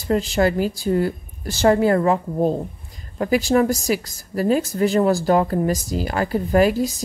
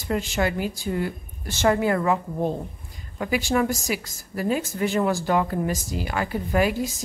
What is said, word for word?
Spirit showed me to showed me a rock wall. By picture number six, the next vision was dark and misty. I could vaguely see